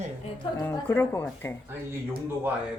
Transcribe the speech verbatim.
네, 털도 어, 그럴 것 같아. 아니 이게 용도가 아예